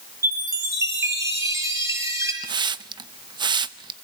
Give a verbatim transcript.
(no speech)